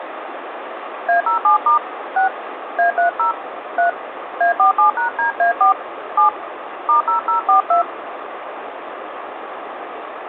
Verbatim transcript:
(no speech)